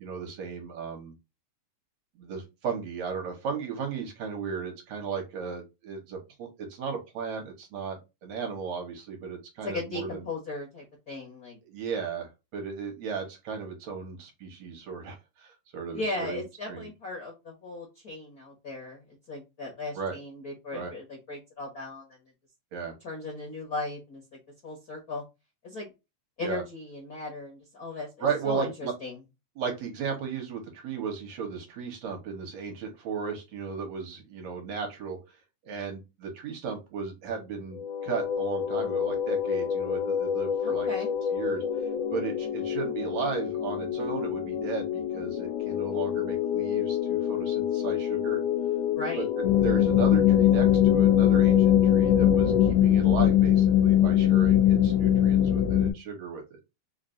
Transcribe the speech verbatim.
you know, the same, um, the fungi, I don't know, fungi fungi is kinda weird, it's kinda like a it's a pl it's not a plant, it's not an animal, obviously, but it's It's kind like a of more than decomposer type of thing, like yeah, but it it yeah, it's kind of its own species, sorta sort of, it's yeah, very it's definitely strange. part of the whole chain out there. It's like that last Right, chain before it, right, it like breaks it all down and it just yeah, turns into new life and it's like this whole circle. It's like yeah. energy and matter and just all that. It's Right, well, so like li interesting. like the example used with the tree was he showed this tree stump in this ancient forest, you know, that was, you know, natural, and the tree stump was had been cut a long time ago, like decades, you know, it it lived for like Okay. sixty years, but it sh it shouldn't be alive on its own, it would be dead because it can no longer make leaves to photosynthesize sugar, but Right. th there's another tree next to it, another ancient tree that was keeping it alive basically by sharing its nutrients with it, its sugar with it.